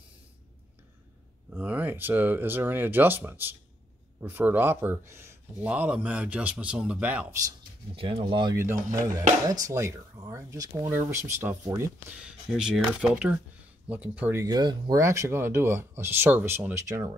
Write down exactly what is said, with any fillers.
All right, so is there any adjustments? Refer to operator. A lot of them have adjustments on the valves. Okay, and a lot of you don't know that. That's later. All right, I'm just going over some stuff for you. Here's the air filter, looking pretty good. We're actually going to do a, a service on this generator.